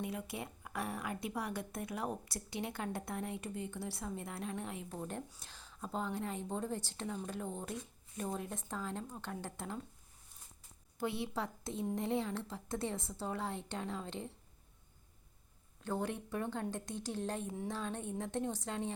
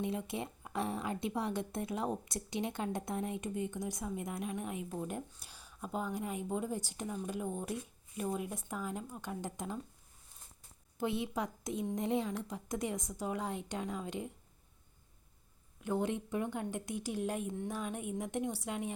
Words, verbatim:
ഇതിലൊക്കെ അടിഭാഗത്തുള്ള ഒബ്ജക്റ്റിനെ കണ്ടെത്താനായിട്ട് ഉപയോഗിക്കുന്ന ഒരു സംവിധാനമാണ് ഐബോർഡ്. അപ്പോൾ അങ്ങനെ ഐബോർഡ് വെച്ചിട്ട് നമ്മുടെ ലോറി ലോറിയുടെ സ്ഥാനം കണ്ടെത്തണം. അപ്പോൾ ഈ പത്ത് ഇന്നലെയാണ് പത്ത് ദിവസത്തോളമായിട്ടാണ് അവർ ലോറി ഇപ്പോഴും കണ്ടെത്തിയിട്ടില്ല. ഇന്നാണ് ഇന്നത്തെ ന്യൂസിലാണ് ഞാൻ